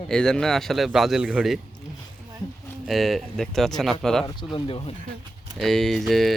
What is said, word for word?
এই জন্য আসলে ব্রাজিল ঘড়ি দেখতে পাচ্ছেন আপনারা। এই যে